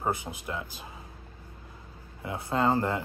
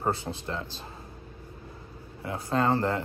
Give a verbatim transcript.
personal stats. And I found that